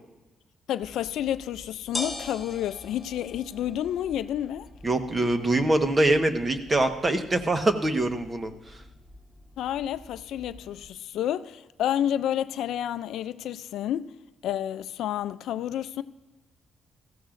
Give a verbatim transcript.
Tabii fasulye turşusunu kavuruyorsun. Hiç hiç duydun mu? Yedin mi? Yok, e, duymadım da yemedim. İlk de hatta ilk defa duyuyorum bunu. Şöyle fasulye turşusu. Önce böyle tereyağını eritirsin. E, soğanı kavurursun.